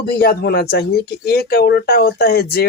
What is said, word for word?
भी याद होना चाहिए कि ए का उल्टा होता है जेड।